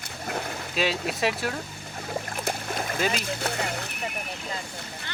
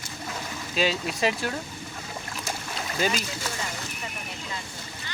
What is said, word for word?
ఇటు సైడ్ చూడు బేబీ.